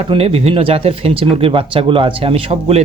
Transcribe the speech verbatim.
কার্টুনে বিভিন্ন জাতের ফেঞ্চি মুরগির বাচ্চাগুলো আছে, আমি সবগুলো